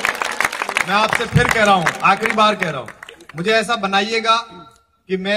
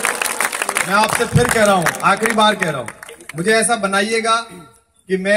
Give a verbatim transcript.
मैं आपसे फिर कह रहा हूं, आखिरी बार कह रहा हूं, मुझे ऐसा बनाइएगा कि मैं